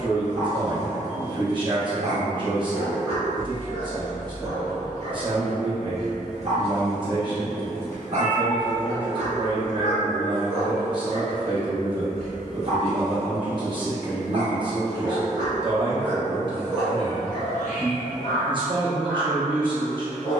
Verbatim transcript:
through the time, through the shouting and rejoicing, different sounds, the sound of weeping, lamentation, and coming for the hundreds of brave men who lie on the other side of the river, but for the other hundreds of sick and wounded soldiers dying for want of prayer. In spite of much abuse which